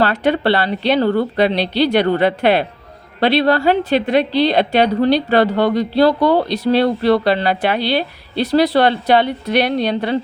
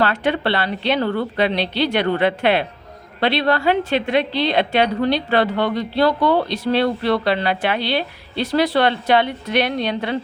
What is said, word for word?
Master plan के अनुरूप करने की ज़रूरत है। परिवहन क्षेत्र की अत्याधुनिक प्रौद्योगिकियों को इसमें उपयोग करना चाहिए। इसमें स्वचालित ट्रेन नियंत्रण